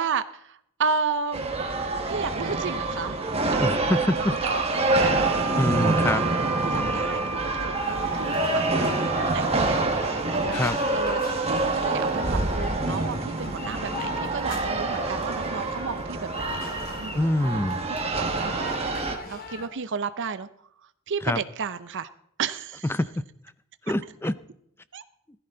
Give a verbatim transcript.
เอ่อพี่อยากรู้จริงเหรอคะ? อืม ครับ ครับ ก็เลยเอามาปรับปรุงเนาะ พอพี่เป็นหัวหน้าแบบไหน พี่ก็อยากจะรู้เหมือนกันว่าน้อง ๆ เขามองพี่แบบไหน อืม เราคิดว่าพี่เขารับได้เนาะ พี่เผครัด็จบ การค่ะ